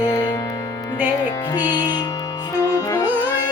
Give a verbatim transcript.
দেখি